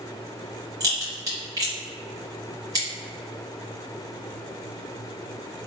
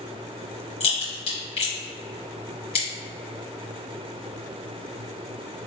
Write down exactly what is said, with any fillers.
(no speech)